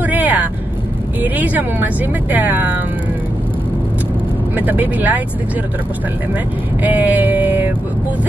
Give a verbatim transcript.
Ωραία. Η ρίζα μου μαζί με τα, με τα baby lights, δεν ξέρω τώρα πώς τα λέμε, ε, που